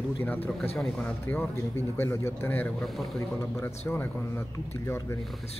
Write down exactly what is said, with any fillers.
in altre occasioni con altri ordini, quindi quello di ottenere un rapporto di collaborazione con tutti gli ordini professionali